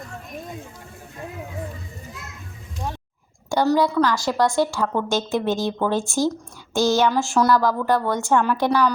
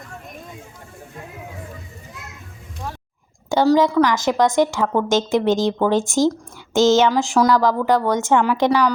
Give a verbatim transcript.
তো আমরা এখন আশেপাশে ঠাকুর দেখতে বেরিয়ে পড়েছি। তো এই আমার সোনা বাবুটা বলছে আমাকে না